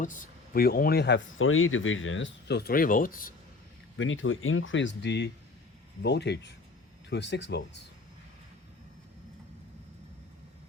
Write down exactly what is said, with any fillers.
we only have three divisions, so three volts. We need to increase the voltage to six volts.